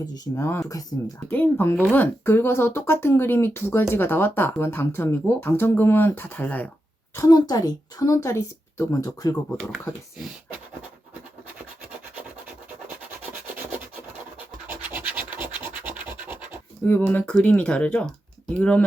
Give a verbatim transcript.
해주시면 좋겠습니다. 게임 방법은 긁어서 똑같은 그림이 두 가지가 나왔다. 그건 당첨이고 당첨금은 다 달라요. 천 원짜리, 천 원짜리 스피도 먼저 긁어보도록 하겠습니다. 여기 보면 그림이 다르죠? 이러면